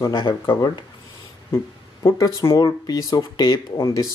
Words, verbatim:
one I have covered. Put a small piece of tape on this